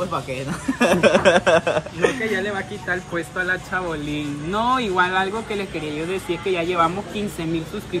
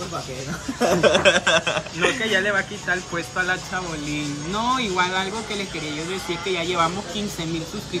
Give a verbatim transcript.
Pues para qué, ¿no? No es que ya le va a quitar el puesto a la Chabolín. No, igual algo que les quería yo decir es que ya llevamos quince mil suscriptores.